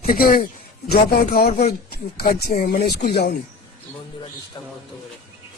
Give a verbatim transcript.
থেকে জব খাওয়ার পর কাজ মানে স্কুল যাওনি, বন্ধুরা ডিস্টার্ব করতে পারে।